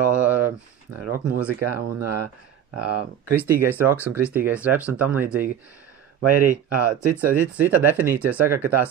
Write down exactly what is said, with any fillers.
roka mūzikā un uh, uh, kristīgais roks un kristīgais reps un tam līdzīgi. Vai arī uh, cits, cits, cita definīcija saka, ka tās